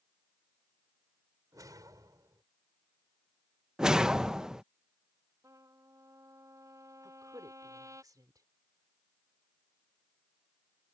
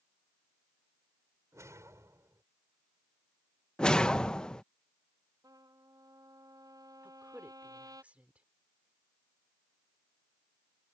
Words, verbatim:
How could it be an accident?